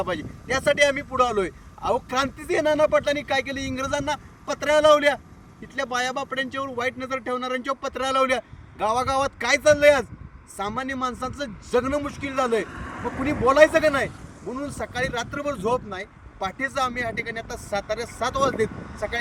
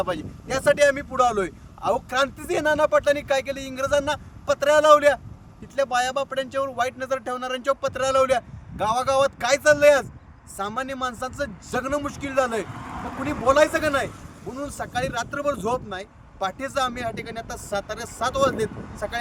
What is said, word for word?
पाहिजे, यासाठी आम्ही पुढे आलोय. अहो क्रांतीचे नाना पाटलांनी काय केलं, इंग्रजांना पत्र्या लावल्या, इथल्या बाया बापड्यांच्यावर वाईट नजर ठेवणाऱ्यांच्यावर पत्र्या लावल्या. गावागावात काय चाललंय, आज सामान्य माणसांचं जगणं मुश्किल झालंय. मग कुणी बोलायचं का नाही, म्हणून सकाळी रात्रभर झोप नाही. पाठीचं आम्ही या ठिकाणी आता साताऱ्यात सात वाजलेत सकाळी